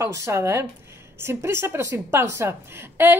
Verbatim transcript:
pausada, ¿eh? Sin prisa, pero sin pausa. El